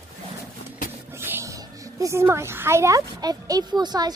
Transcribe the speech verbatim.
This is my hideout. I have a full-size